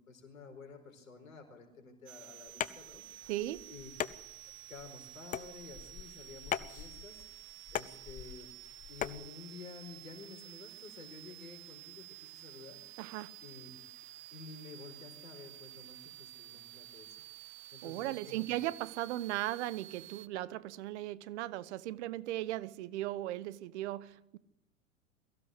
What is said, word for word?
pues una buena persona, aparentemente a, a la vista, ¿no? Sí. Y quedábamos padre y así, salíamos a fiestas. Este, y un día ya ni me saludaste, o sea, yo llegué contigo, te quise saludar. Ajá. Y, y ni me volteaste a ver, pues nomás te fuiste, imagínate eso. Órale, Entonces, sin que haya pasado nada, ni que tú, la otra persona le haya hecho nada, o sea, simplemente ella decidió o él decidió